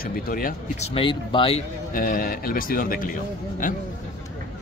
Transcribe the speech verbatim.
En Vitoria, it's made by uh, El Vestidor de Clio. Eh?